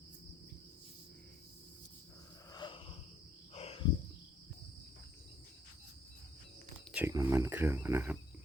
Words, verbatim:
เช็คน้ำมันเครื่องนะครับ